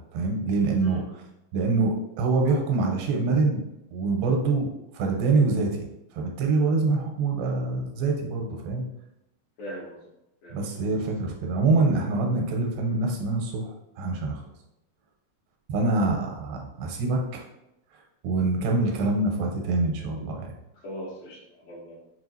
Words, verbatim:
فاهم ليه؟ لانه لانه هو بيحكم على شيء مرن وبرضه فرداني وذاتي، فبالتالي هو لازم حكمه يبقى ذاتي برضه، فاهم؟ فاهم قصدك، فاهم بس هي الفكره في كده. عموما احنا قعدنا نتكلم في علم النفس من الصبح، احنا مش هنخلص، فانا هسيبك ونكمل كلامنا في وقت تاني ان شاء الله يعني. خلاص قشطة على الله.